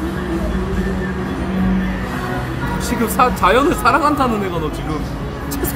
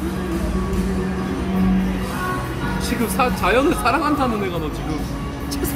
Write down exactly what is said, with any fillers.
지금 사, 자연을 사랑한다는 애가 너 지금